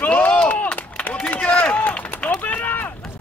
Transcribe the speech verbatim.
Gå! Gå, Tiger! Gå, Berra!